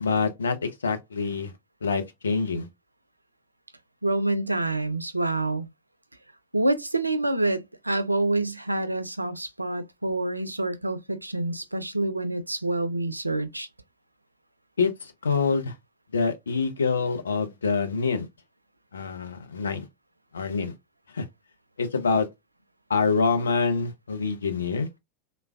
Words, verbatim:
but not exactly life changing. Roman times. Wow. What's the name of it? I've always had a soft spot for historical fiction, especially when it's well researched. It's called The Eagle of the Ninth, uh, Ninth, or Ninth. It's about a Roman legionnaire